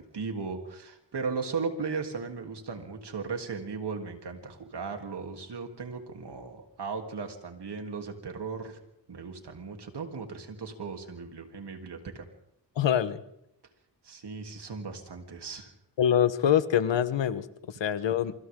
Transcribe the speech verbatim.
competitivo, pero los solo players también me gustan mucho. Resident Evil me encanta jugarlos. Yo tengo como Outlast también, los de terror me gustan mucho. Tengo como trescientos juegos en mi, bibli- en mi biblioteca. Órale. Sí, sí, son bastantes. De los juegos que más me gustan, o sea, yo